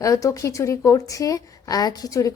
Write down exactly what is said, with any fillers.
তো খিচুড়ি করছি। খিচুড়ি